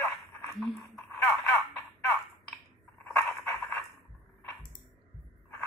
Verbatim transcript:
No, no.